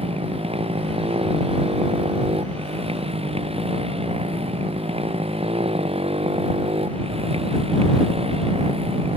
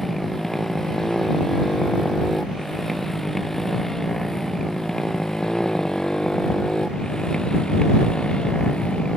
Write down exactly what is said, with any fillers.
(no speech)